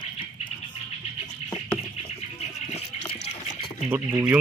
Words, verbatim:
Buyung